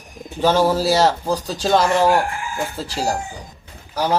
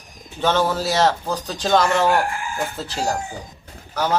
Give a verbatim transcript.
জনগণ লিয়া প্রস্তুত ছিল, আমরাও প্রস্তুত ছিলাম। আমার